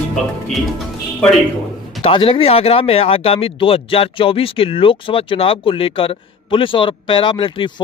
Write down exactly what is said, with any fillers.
वक्त की बड़ी खबर। ताजनगरी आगरा में आगामी दो हज़ार चौबीस के लोकसभा चुनाव को लेकर पुलिस और पैरामिलिट्री